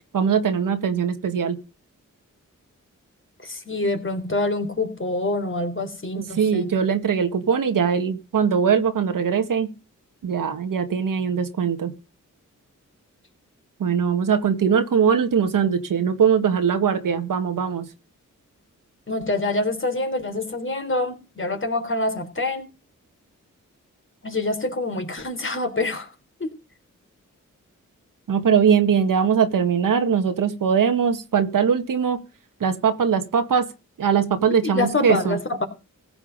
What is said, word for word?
Vamos a tener una atención especial. Sí, de pronto darle un cupón o algo así, no Sí, sé. yo le entregué el cupón y ya él cuando vuelva, cuando regrese, ya, ya tiene ahí un descuento. Bueno, vamos a continuar como va el último sándwich. No podemos bajar la guardia. Vamos, vamos. No, ya, ya, ya se está haciendo, ya se está haciendo. Ya lo tengo acá en la sartén. Yo ya estoy como muy cansada, pero No, pero bien, bien, ya vamos a terminar. Nosotros podemos. Falta el último. Las papas, las papas. A las papas le y las echamos papas, queso. las papas.